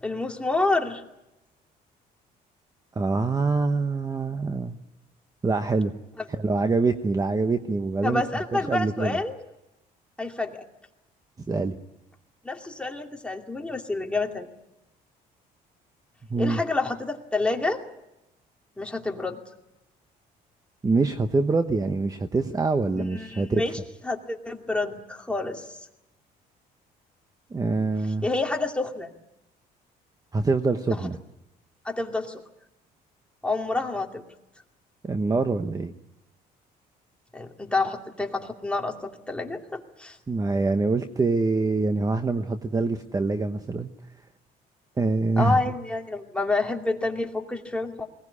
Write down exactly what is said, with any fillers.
المسمار. آه. لا حلو. طب حلو، عجبتني، لا عجبتني، وبعدين طب ما اسألك سمعتهاش بقى قبل كده. سؤال هيفاجئك. اسألي. نفس السؤال اللي انت سألتهوني بس الإجابة تانية. ايه مم. الحاجة لو حطيتها في التلاجة مش هتبرد؟ مش هتبرد يعني مش هتسقع ولا مش مش هتدفى؟ هتبرد خالص. آه. يا هي حاجة سخنة. هتفضل لو سخنة. حطيت هتفضل سخنة، عمرها ما هتبرد. النار ولا ايه؟ انت هحط انت ينفع تحط النار اصلا في التلاجة؟ ما يعني قلت، يعني هو احنا بنحط تلج في التلاجة مثلا؟ اه آه. عادي يعني لما بحب التلج يفك شوية بنحط